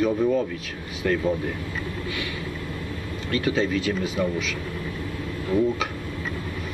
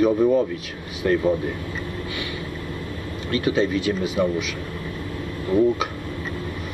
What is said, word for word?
ją wyłowić z tej wody. I tutaj widzimy znowuż łuk